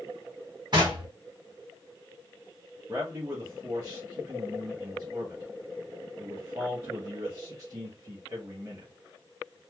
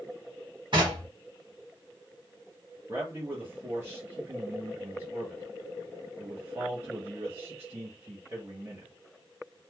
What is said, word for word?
Gravity were the force keeping the moon in its orbit, it would fall toward the Earth sixteen feet every minute.